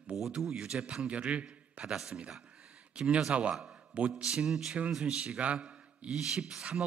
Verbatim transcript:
모두 유죄 판결을 받았습니다. 김 여사와 모친 최은순 씨가 이십삼억